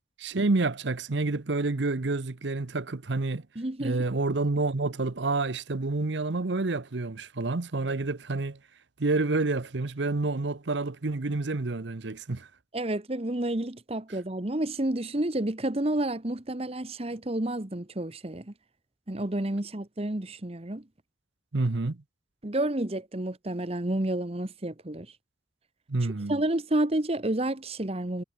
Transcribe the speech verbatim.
Şey mi yapacaksın ya, gidip böyle gö gözlüklerini takıp hani e, oradan no not alıp, aa işte bu mumyalama böyle yapılıyormuş falan. Sonra gidip hani diğeri böyle yapılıyormuş. Böyle no- notlar alıp gün günümüze mi dö- döneceksin? Evet ve bununla ilgili kitap yazardım ama şimdi düşününce bir kadın olarak muhtemelen şahit olmazdım çoğu şeye. Hani o dönemin şartlarını düşünüyorum. Hı hı. Görmeyecektim muhtemelen mumyalama nasıl yapılır. Çünkü Hmm. sanırım sadece özel kişiler mumya